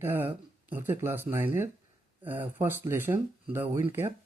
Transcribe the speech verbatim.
এটা হচ্ছে ক্লাস নাইনের first lesson the wind cap